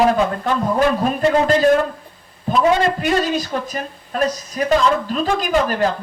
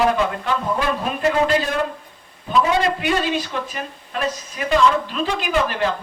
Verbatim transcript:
পাবেন, কারণ ভগবান ঘুম থেকে উঠে যখন ভগবানের প্রিয় জিনিস করছেন, তাহলে সে তো আরো দ্রুত কৃপা দেবে আপনার।